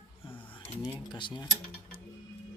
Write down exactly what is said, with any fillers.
Nah, ini gasnya.